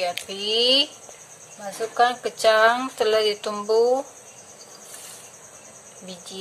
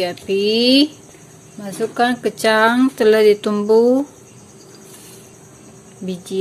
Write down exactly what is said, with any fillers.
Api, masukkan kecang telah ditumbuk, biji